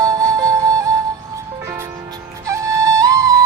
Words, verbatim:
(no speech)